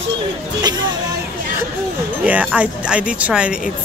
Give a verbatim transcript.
Yeah, I I did try it. It's